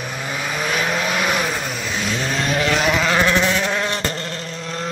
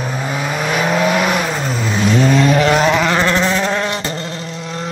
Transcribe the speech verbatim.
(no speech)